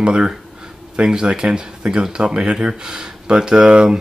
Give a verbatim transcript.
Some other things I can't think of the top of my head here, but um,